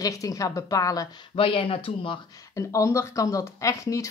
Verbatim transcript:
richting gaat bepalen waar jij naartoe mag. Een ander kan dat echt niet